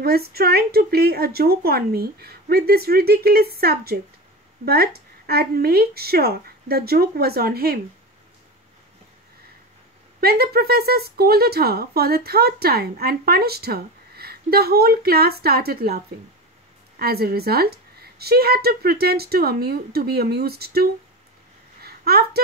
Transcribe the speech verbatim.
was trying to play a joke on me with this ridiculous subject, but I'd make sure the joke was on him. When the professor scolded her for the third time and punished her, the whole class started laughing. As a result, she had to pretend to, amu- to be amused too. After